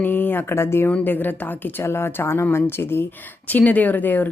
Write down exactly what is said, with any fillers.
అక్కడ దేవుని దగ్గర తాకిచ్చాలా చాలా మంచిది. చిన్న దేవుడి దేవుడి